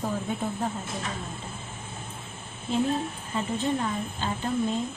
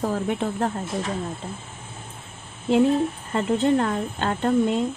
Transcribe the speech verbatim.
orbit of the hydrogen atom. यानी hydrogen atom में